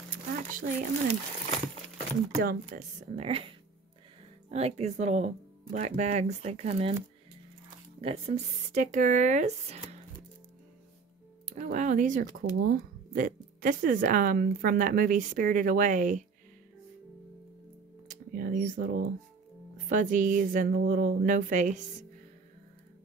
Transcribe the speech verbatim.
Actually, I'm going to dump this in there. I like these little black bags that come in. Got some stickers. Oh, wow, these are cool. This is um, from that movie Spirited Away. Yeah, these little fuzzies and the little no face.